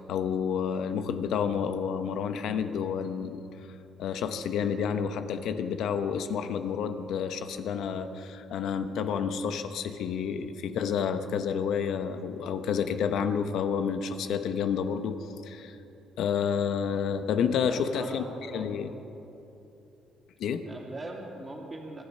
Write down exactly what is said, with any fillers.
أو المخرج بتاعه م- مروان حامد، هو ال- آه، شخص جامد يعني. وحتى الكاتب بتاعه اسمه أحمد مراد. آه، الشخص ده أنا أنا متابعه على المستوى الشخصي في في كذا في كذا رواية أو أو كذا كتاب عامله، فهو من الشخصيات الجامدة برضه. آه طب أنت شفت أفلام تانية؟ إيه؟ إيه؟ افلام ممكن.